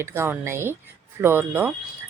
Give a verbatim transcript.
నీట్గా ఉన్నాయి ఫ్లోర్లో.